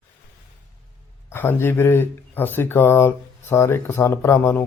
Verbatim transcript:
ਹਾਂਜੀ ਵੀਰੇ, ਸਤਿ ਸ਼੍ਰੀ ਅਕਾਲ ਸਾਰੇ ਕਿਸਾਨ ਭਰਾਵਾਂ ਨੂੰ।